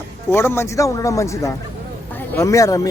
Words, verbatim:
పోవడం మంచిదా ఉండడం మంచిదా? రమ్య రమ్య